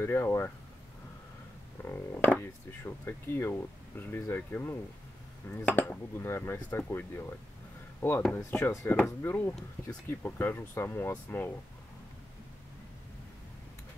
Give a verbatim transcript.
дырявая. Вот, есть еще такие вот железяки. Ну, не знаю, буду, наверное, из такой делать. Ладно, сейчас я разберу тиски, покажу саму основу.